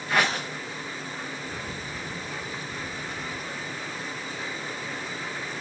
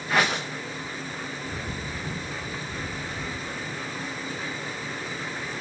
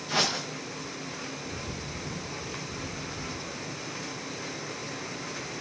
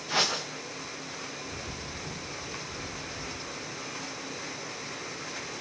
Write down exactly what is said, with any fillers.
(no speech)